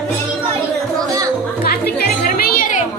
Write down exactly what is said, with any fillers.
कार्तिक तेरे घर में ही है रे।